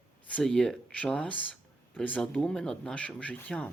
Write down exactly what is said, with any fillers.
це є час призадуми над нашим життям.